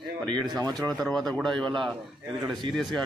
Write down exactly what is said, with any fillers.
మరి ఏడు సంవత్సరాల తర్వాత కూడా ఇవాళ ఎందుకంటే సీరియస్గా